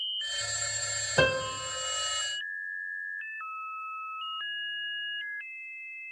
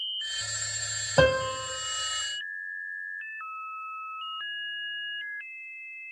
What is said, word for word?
(no speech)